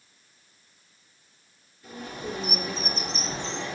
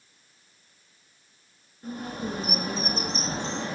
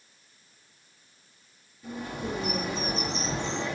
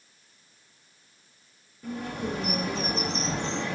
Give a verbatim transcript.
(no speech)